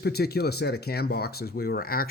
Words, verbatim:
particular set of CAN boxes, we were actually